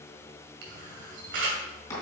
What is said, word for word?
(no speech)